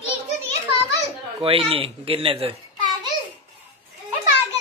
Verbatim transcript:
कोई नहीं गिरने दो।